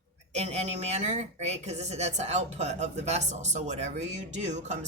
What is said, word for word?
in any manner, right? Because that's an output of the vessel. So whatever you do comes